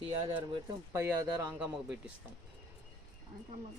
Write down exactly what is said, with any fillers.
ఈ ఆధారం పెడితే పై ఆధారం అంకమ్మకు పెట్టిస్తాం. అంకమ్మకు